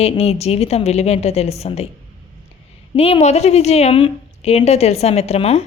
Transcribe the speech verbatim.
నీ జీవితం విలువేంటో తెలుస్తుంది. నీ మొదటి విజయం ఏంటో తెలుసా మిత్రమా?